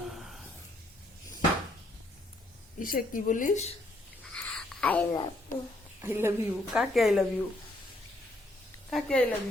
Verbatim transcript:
ইশা কি বলিস? I love you. I love you কাকে? আই লাভ ইউ কাকে? I love you